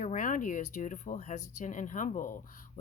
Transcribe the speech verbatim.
around you is dutiful, hesitant, and humble.